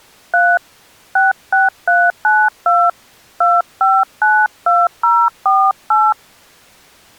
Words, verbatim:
(no speech)